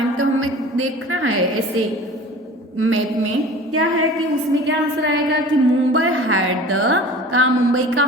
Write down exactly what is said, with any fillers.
तो हमें देखना है ऐसे मैप में क्या है कि उसमें क्या आंसर आएगा कि मुंबई हैड द, कहाँ मुंबई का